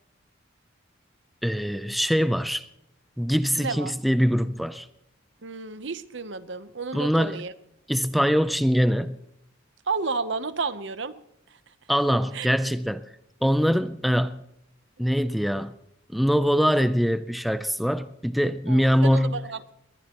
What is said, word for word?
Ee, şey var. Gypsy Ne var? Kings diye bir grup var. Hmm, hiç duymadım. Onu not Bunlar alayım. İspanyol Çingene. Allah Allah, not almıyorum. Al al gerçekten. Onların e, neydi ya? No Volare diye bir şarkısı var. Bir de Mi Hmm, ben Amor. ona bakarım.